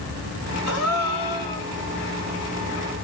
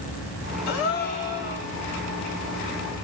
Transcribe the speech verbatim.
(no speech)